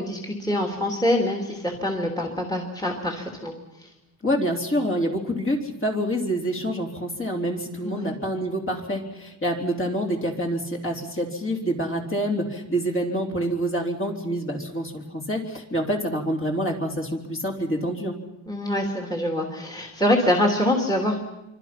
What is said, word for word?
discuter en français, même si certains ne le parlent pas pa fa parfaitement? Ouais, bien sûr, hein, il y a beaucoup de lieux qui favorisent les échanges en français, hein, même si tout le monde n'a Ouais. pas un niveau parfait. Il y a notamment des cafés annoci- associatifs, des bars à thème, des événements pour les nouveaux arrivants qui misent bah, souvent sur le français. Mais en fait, ça va rendre vraiment la conversation plus simple et détendue, hein. Mmh, ouais, c'est vrai, je vois. C'est vrai que c'est rassurant de savoir